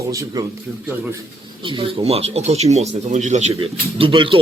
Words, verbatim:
Szybko, Piotruś, cichutko, masz, okocim mocny, to będzie dla ciebie. Dubel to.